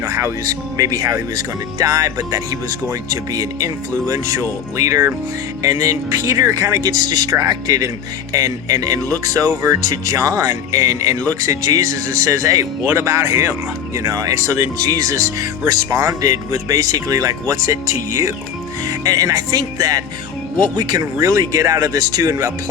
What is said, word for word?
know, how he was, maybe how he was going to die, but that he was going to be an influential leader. And then Peter kind of gets distracted and and and, and looks over to John and, and looks at Jesus and says, hey, what about him? You know, and so then Jesus responded with basically like, what's it to you? And, and I think that what we can really get out of this too and apply